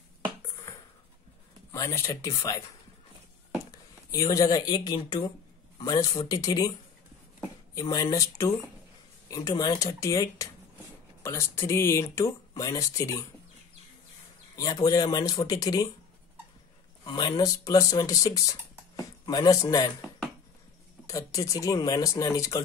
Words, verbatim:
minus thirty five, ये हो जाएगा एक इंटू माइनस फोर्टी थ्री, ये minus two into minus thirty eight plus three into minus three, यहाँ पे हो जाएगा minus forty three minus plus seventy six minus nine, thirty three minus nine is